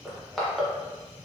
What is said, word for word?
(no speech)